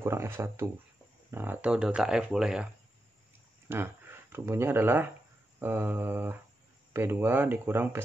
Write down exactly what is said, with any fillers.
kurang F satu. Nah, atau delta F boleh ya. Nah, rumusnya adalah eh, P dua dikurang P